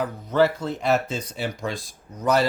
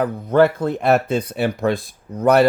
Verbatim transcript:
directly at this Empress right